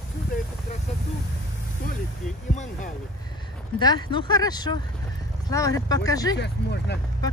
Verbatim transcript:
Отсюда эту красоту, столики и мангалы. Да, ну хорошо. Слава говорит, покажи. Вот сейчас можно